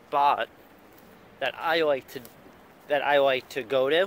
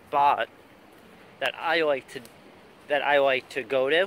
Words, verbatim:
spot that I like to that I like to go to.